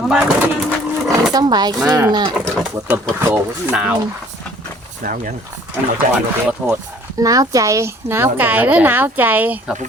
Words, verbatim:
สบายจริงสบายจริงนะปวดตปวดโตหนาวหนาวยังนั่นหนาวใจขอโทษหนาวใจหนาวกายและหนาวใจครับผม